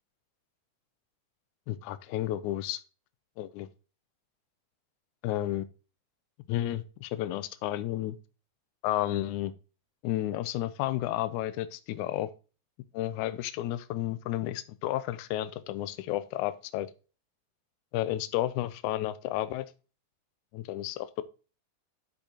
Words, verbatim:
Ein paar Kängurus. Okay. Ähm, hm, ich habe in Australien ähm, in, auf so einer Farm gearbeitet, die war auch eine halbe Stunde von, von dem nächsten Dorf entfernt und da musste ich oft abends halt äh, ins Dorf noch fahren nach der Arbeit und dann ist es auch dort.